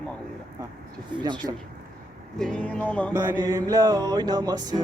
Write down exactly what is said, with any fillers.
Ah, benimle oynaması